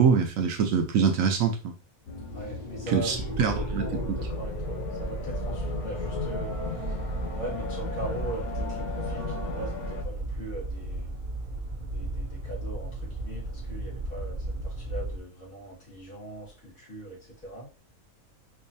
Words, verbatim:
et à faire des choses plus intéressantes, quoi, ouais, que de se perdre dans la technique. Ça va peut-être ensuite bah, juste euh, ouais, mettre sur le carreau euh, peut-être les profils qui de base n'étaient pas non plus euh, des, des, des, des cadeaux entre guillemets, parce qu'il n'y avait pas cette partie-là de vraiment intelligence, culture, et cetera.